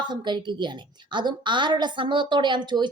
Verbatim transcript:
വിവാഹം കഴിക്കുകയാണ്. അതും ആരുടെ സമ്മതത്തോടെയാണ് ചോദിച്ചത്